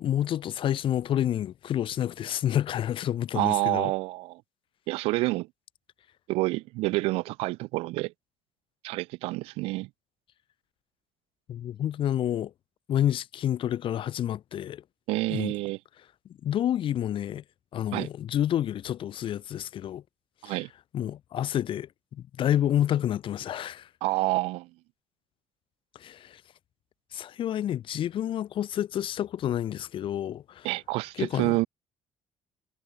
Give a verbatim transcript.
もうちょっと最初のトレーニング苦労しなくて済んだかなと思ったんですけど。ああ。いや、それでも、すごいレベルの高いところでされてたんですね。もう本当にあの、毎日筋トレから始まって、うん、ええ、道着もね、あの、はい、柔道着よりちょっと薄いやつですけど、はい。もう汗でだいぶ重たくなってました。ああ、幸いね、自分は骨折したことないんですけど、え、骨折、結構あの、